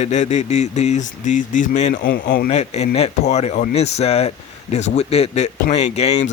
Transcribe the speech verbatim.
They, they, they, these these these men on on that in that party on this side that's with that that playing games